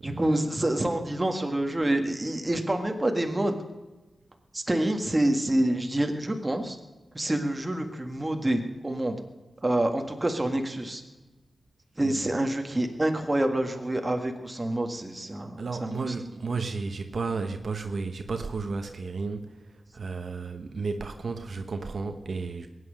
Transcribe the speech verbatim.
Du coup, ça, ça en disant sur le jeu, et, et- et je parle même pas des modes. Skyrim, c'est, c'est, je dirais, je pense que c'est le jeu le plus modé au monde. Euh, en tout cas sur Nexus. C'est c'est un jeu qui est incroyable à jouer avec ou sans mode, c'est c'est un, c'est un Alors, moi, je- must. moi j'ai j'ai pas, j'ai pas joué, j'ai pas trop joué à Skyrim. Euh, mais par contre, je comprends et